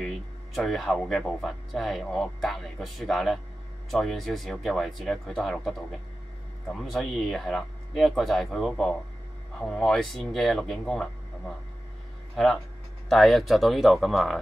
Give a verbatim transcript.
最後嘅部分，即係我隔離個書架咧，再遠少少嘅位置咧，佢都係錄得到嘅。咁所以係啦，呢一個就係佢嗰個紅外線嘅錄影功能咁啊，係啦。大約就到呢度咁啊。